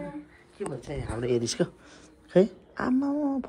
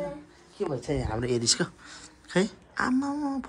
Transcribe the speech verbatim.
के भन्छ हाम्रो एरिसको खै आमा